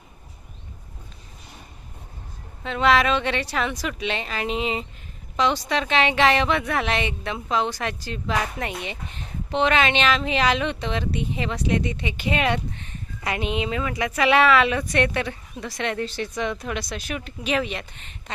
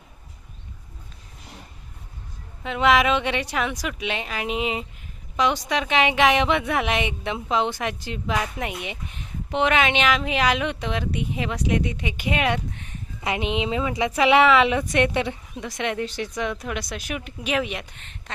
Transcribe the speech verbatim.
तर वारं वगैरे छान सुटलंय आणि पाऊस तर काय गायबच झालाय एकदम, पाऊस अजिबात नाहीये. पोरं आणि आम्ही आलो होतो वरती, हे बसले तिथे खेळत आणि मी म्हटलं चला आलोच आहे तर दुसऱ्या दिवशीचं थोडंसं शूट घेऊयात.